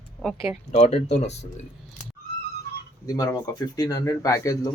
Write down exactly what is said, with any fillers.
okay dotted తో వస్తుంది ఇది మనం ఒక ఫిఫ్టీన్ హండ్రెడ్ ప్యాకేజ్ లో